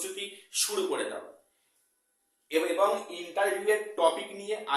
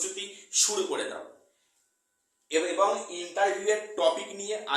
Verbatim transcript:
প্রস্তুতি শুরু করে দাও এবং ইন্টারভিউয়ের টপিক নিয়ে